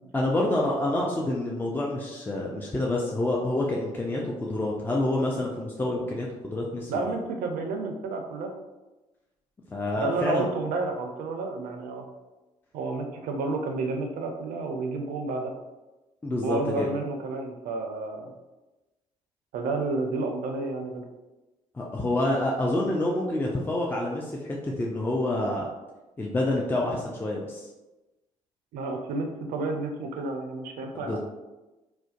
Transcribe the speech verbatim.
أنا برضه أنا أقصد إن الموضوع مش مش كده بس، هو هو كإمكانيات وقدرات، هل هو مثلًا في مستوى إمكانيات وقدرات ميسي؟ لا ميسي كان بيلم الفرقة كلها. ده اللي انا قلته ففعلًا امبارح، قلت له لا يعني هو هو ميسي كان بقول له كان بيلم الفرقة كلها وبيجيب جون بعدها، بالضبط واصغر كده. منه كمان. ف فده ال... دي الافضلية يعني بينهم. ه هو أ أظن إن هو ممكن يتفوق على ميسي في حتة إن هو البدني بتاعه أحسن شوية بس. ما اصل ميسي طبيعة جسمه كده يعني مش هينفع ب يلعب.